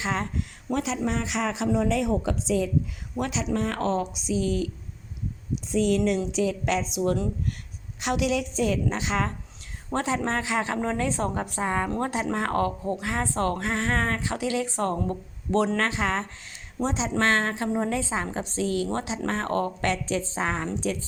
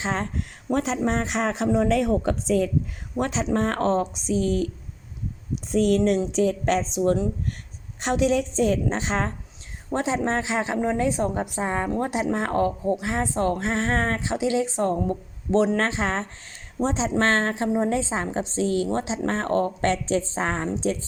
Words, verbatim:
ค่ะงวดถัดมาค่ะคำนวณได้หกกับเจ็ดงวดถัดมาออกสี่ สี่ หนึ่ง เจ็ด แปด ศูนย์เข้าที่เลขเจ็ดนะคะงวดถัดมาค่ะคำนวณได้สองกับสามงวดถัดมาออกหก ห้า สอง ห้า ห้าเข้าที่เลขสองบนนะคะงวดถัดมาคำนวณได้สามกับสี่งวดถัดมาออกแปด เจ็ด สาม เจ็ด